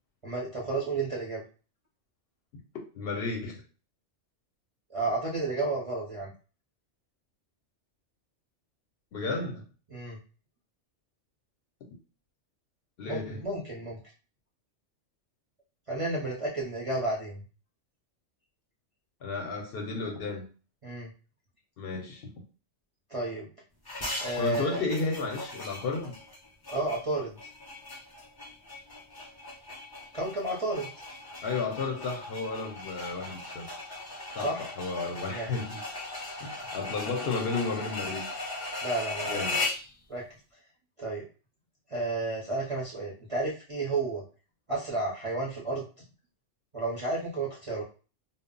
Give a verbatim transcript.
أما طب خلاص قول أنت الإجابة. المريخ. آه، أعتقد الإجابة غلط يعني. بجد؟ امم ممكن ليه؟ ممكن ممكن خلينا بنتأكد من الإجابة بعدين. انا اصل دي اللي قدامي. امم ماشي. طيب. طب انت قلت آه, ايه تاني معلش؟ العقارب. آه عطارد. كوكب عطارد. ايوه عطارد صح، هو اقرب واحد للشمس. صح صح؟ صح، هو اقرب واحد. جامد. اتلخبطت ما بينه وما بين المريخ. لا لا لا جامد. ركز. طيب. آه، أسألك أنا سؤال، أنت عارف إيه هو أسرع حيوان في الأرض؟ ولو مش عارف ممكن أقول اختيارات.